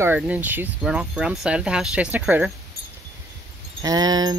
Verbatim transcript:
garden, and she's run off around the side of the house chasing a critter. And